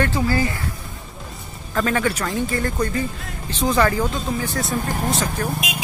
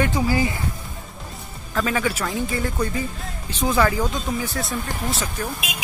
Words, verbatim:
अगर तुम्हें I mean अगर ज्वाइनिंग के लिए कोई भी इशूज़ आ रही हो तो तुम मेरे से सिंपली पूछ सकते हो।